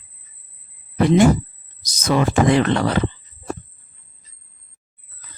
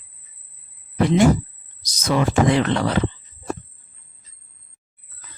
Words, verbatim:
പിന്നെ സ്വാർത്ഥതയുള്ളവർ.